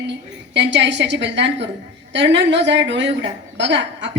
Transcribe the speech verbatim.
त्यांच्या आयुष्याचे बलिदान करून. तरुणांनो, जरा डोळे उघडा, बघा आपल्या